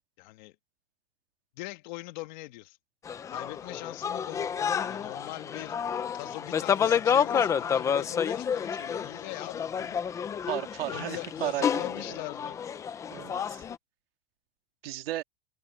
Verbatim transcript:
Yani direkt oyunu domine ediyorsun. Kaybetme şansın yok. Normal bir tazo bir Mas estava legal, cara. Tava saindo. Par par parayla. Bizde